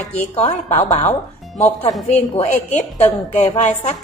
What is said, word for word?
chỉ có Bảo Bảo, một thành viên của ekip từng kề vai sát